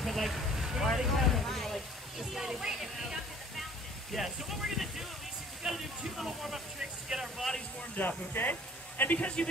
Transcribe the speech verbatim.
But like, we already have it, we're gonna like, just let it out. Yeah, so what we're gonna do, at least, is we've gotta do two little warm-up tricks to get our bodies warmed up, okay? And because you've